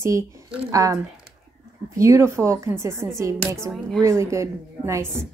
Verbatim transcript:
See, um, beautiful consistency, makes a really good, nice